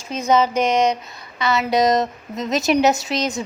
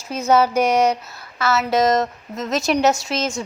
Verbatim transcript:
industries are there and uh, which industry is